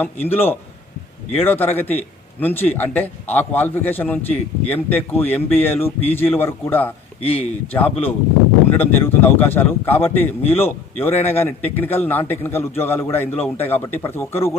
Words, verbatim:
ఇందులో ఏడో తరగతి నుంచి అంటే ఆ క్వాలిఫికేషన్ నుంచి ఎంటెక్ ఎంబీఏలు పీజీల వరకు కూడా ఈ జాబులు ఉండడం జరుగుతుంది అవకాశాలు. కాబట్టి మీలో ఎవరైనా కానీ టెక్నికల్ నాన్ టెక్నికల్ ఉద్యోగాలు కూడా ఇందులో ఉంటాయి. కాబట్టి ప్రతి ఒక్కరూ